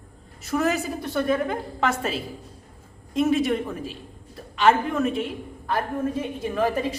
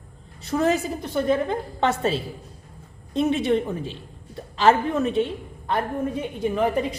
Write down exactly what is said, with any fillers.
শুরু হয়েছে কিন্তু সৌদি আরবে পাঁচ তারিখে ইংরেজি অনুযায়ী, কিন্তু আরবি অনুযায়ী আরবি অনুযায়ী এই যে নয় তারিখ